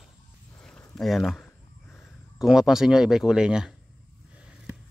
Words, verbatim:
Ayan o. Kung mapansin nyo, iba yung kulay niya.